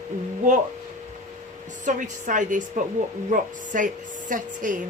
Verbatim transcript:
what, sorry to say this, but what rot set in